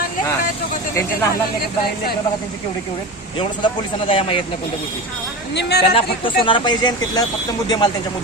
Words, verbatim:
त्यांचे लहान लहान लेकर बघा त्यांचे केवढे केवढे एवढं सुद्धा पोलिसांना जायला माहित नाही कोणत्या गोष्टी. त्यांना फक्त सोनार पाहिजे आणि तिथला फक्त मुद्देमाल त्यांच्या